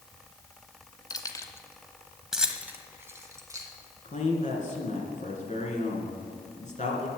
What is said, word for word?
Claim that sumac for its very own, and stoutly